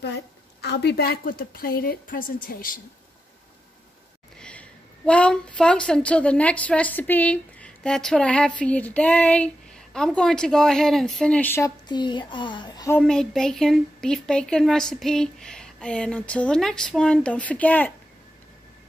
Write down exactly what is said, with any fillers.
but I'll be back with the plated presentation. Well, folks, until the next recipe, that's what I have for you today. I'm going to go ahead and finish up the uh, homemade bacon, beef bacon recipe. And until the next one, don't forget,